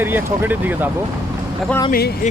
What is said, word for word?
Area ছকেটের দিকে যাবো। এখন আমি